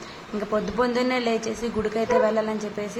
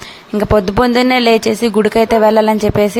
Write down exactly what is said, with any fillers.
ఇంకా పొద్దు పొద్దున్నే లేచేసి గుడికైతే వెళ్ళాలని చెప్పేసి